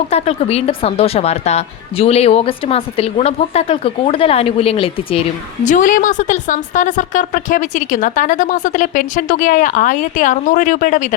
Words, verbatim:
ഗുണഭോക്താക്കൾക്ക് വീണ്ടും സന്തോഷ വാർത്ത. ജൂലൈ ഓഗസ്റ്റ് മാസത്തിൽ ഗുണഭോക്താക്കൾക്ക് കൂടുതൽ ആനുകൂല്യങ്ങൾ എത്തിച്ചേരും. ജൂലൈ മാസത്തിൽ സംസ്ഥാന സർക്കാർ പ്രഖ്യാപിച്ചിരിക്കുന്ന തനത് മാസത്തിലെ പെൻഷൻ തുകയായ ആയിരത്തി അറുന്നൂറ് രൂപയുടെ വിതരണം